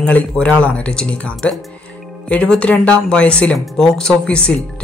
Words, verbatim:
ങ്ങളിൽ ഒരാളാണ് രജനീകാന്ത്. എഴുപത്തിരണ്ടാം വയസ്സിലും ബോക്സ് ഓഫീസിൽ